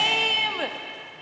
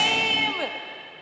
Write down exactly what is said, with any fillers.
game.